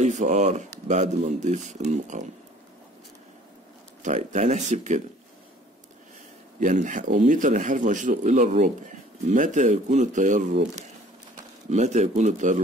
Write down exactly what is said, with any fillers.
نضيف ار بعد ما نضيف المقاومة. طيب تعال نحسب كده. يعني أميتر ينحرف مؤشره إلى الربع. متى يكون التيار الربع؟ متى يكون التيار